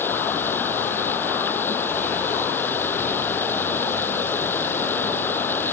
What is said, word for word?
(no speech)